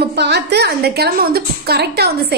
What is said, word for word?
பார்த்து அந்த கிழமை வந்து கரெக்டா வந்து